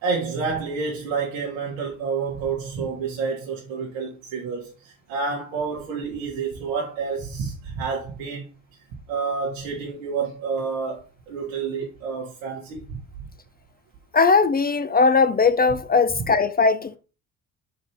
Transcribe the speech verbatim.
Exactly, it's like a mental workout. So, besides historical figures and powerful easy, so what else has been uh, cheating your uh, literally uh, fancy? I have been on a bit of a sci-fi kick